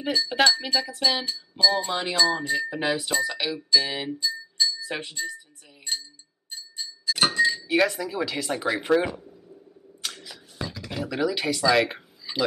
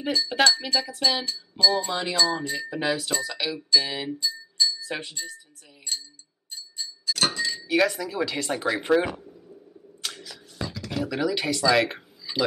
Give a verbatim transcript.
it, but that means I can spend more money on it, but no stores are open. Social distancing. You guys think it would taste like grapefruit? But it literally tastes like